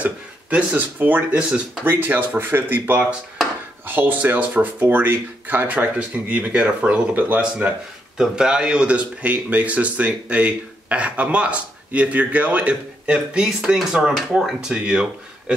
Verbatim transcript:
This is forty. This is retails for fifty bucks, wholesales for forty. Contractors can even get it for a little bit less than that. The value of this paint makes this thing a a, a must. If you're going, if if these things are important to you,